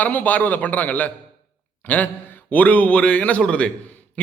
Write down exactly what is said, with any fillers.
எல்லாரும் பார்வதை பண்ணுறாங்கல்ல. ஒரு ஒரு என்ன சொல்கிறது,